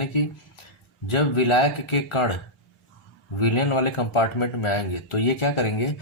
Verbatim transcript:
कि जब विलायक के कण विलेन वाले कंपार्टमेंट में आएंगे तो ये क्या करेंगे,